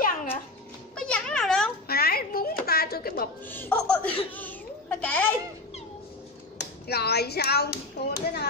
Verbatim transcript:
Dằn à? Có dằn nào đâu. Hồi nãy búng tay tôi cái bụp. Ồ, ồ. Thôi kệ đi. Rồi xong, tôi tới nơi.